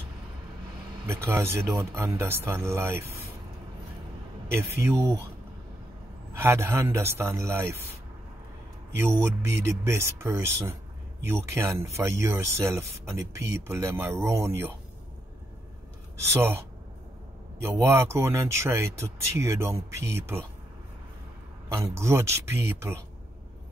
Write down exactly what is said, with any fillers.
because you don't understand life. If you had understand life, you would be the best person you can for yourself and the people them around you. So you walk around and try to tear down people and grudge people